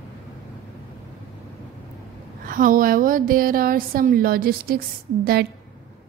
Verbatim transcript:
However, there are some logistics that